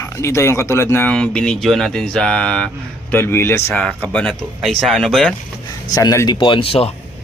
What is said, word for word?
Dito yung katulad ng binidyo natin sa twelve wheeler sa Cabanatuan, ay sa ano ba yan? San Ildefonso.